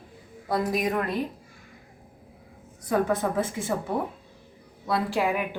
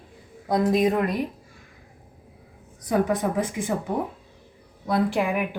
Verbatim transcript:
ಒಂದು ಈರುಳ್ಳಿ, ಸ್ವಲ್ಪ ಸಬ್ಬಸಿಗೆ ಸೊಪ್ಪು, ಒಂದು ಕ್ಯಾರೆಟು,